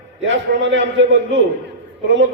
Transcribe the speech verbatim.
याचप्रमाणे आमचे बंधू प्रमोद